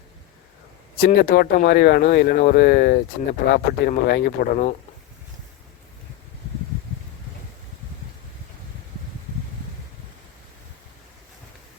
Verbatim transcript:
சின்ன தோட்டம் மாதிரி வேணும், இல்லைன்னா ஒரு சின்ன ப்ராப்பர்ட்டி நம்ம வாங்கி போடணும்.